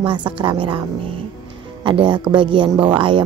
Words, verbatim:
masak rame-rame. Ada kebagian bawa ayam